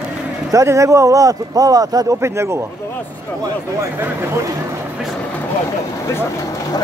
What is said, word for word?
Sad je njegova vlast pala, sad opet njegova.